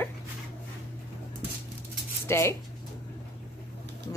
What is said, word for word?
stay,